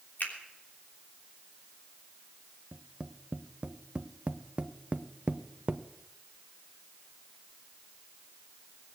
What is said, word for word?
(no speech)